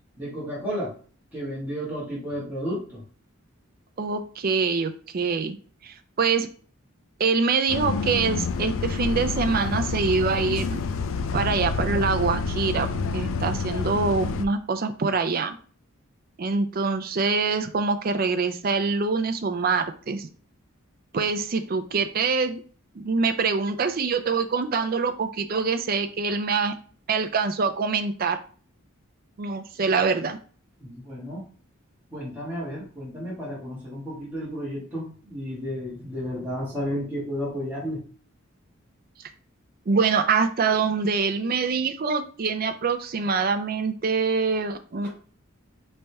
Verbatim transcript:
de Coca-Cola, que vende otro tipo de producto. Ok, ok. Pues él me dijo que es- este fin de semana se iba a ir para allá, para La Guajira, porque está haciendo unas cosas por allá. Entonces, como que regresa el lunes o martes. Pues si tú quieres, me preguntas si yo te voy contando lo poquito que sé que él me, ha- me alcanzó a comentar. No sé la verdad. Bueno, cuéntame a ver, cuéntame para conocer un poquito del proyecto y de, de verdad saber en qué puedo apoyarle. Bueno, hasta donde él me dijo, tiene aproximadamente